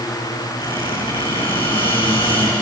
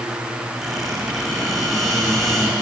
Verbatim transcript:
(no speech)